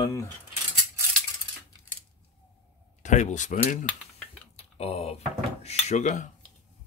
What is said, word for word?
One tablespoon of sugar.